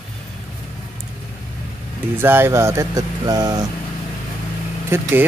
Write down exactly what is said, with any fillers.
Design và tested là thiết kế